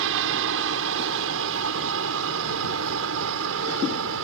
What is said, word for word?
(no speech)